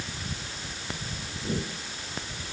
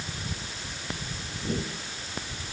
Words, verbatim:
(no speech)